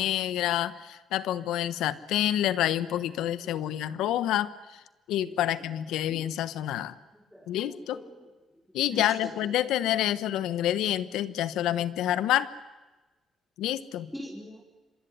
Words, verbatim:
negra, la pongo en el sartén, le rayo un poquito de cebolla roja y para que me quede bien sazonada. ¿Listo? Y ya después de tener eso, los ingredientes, ya solamente es armar. ¿Listo?